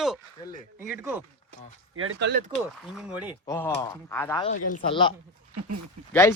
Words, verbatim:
ಹಿಂಗ ಇಟ್ಕೋ ಎರಡು ಕಲ್ಲು ಎತ್ಕೋ ಹಿಂಗ್ ಹಿಂಗ್ ನೋಡಿ. ಓಹೋ ಅದಾಗ ಕೆಲ್ಸ ಅಲ್ಲ ಗೈಸ್.